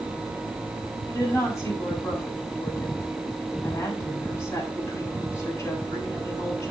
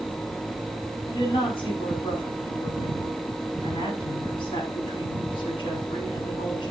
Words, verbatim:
He did not seem to have broken the order, and acting upset between Sir Geoffrey and the old